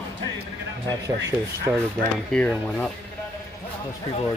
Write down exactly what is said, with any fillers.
Perhaps I should have started down here and went up. Most people are